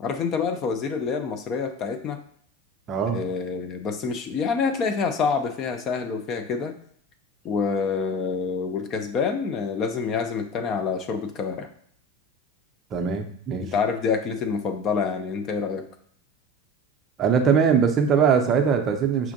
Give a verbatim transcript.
عارف انت بقى الفوازير اللي هي المصرية بتاعتنا. اه. آه، بس مش يعني هتلاقي فيها صعب فيها سهل وفيها كده. و... والكسبان آه، لازم يعزم التاني على شوربة كوارع. تمام انت ماشي. عارف دي اكلتي المفضلة، يعني انت ايه رأيك؟ انا تمام، بس انت بقى ساعتها هتعزمني، مش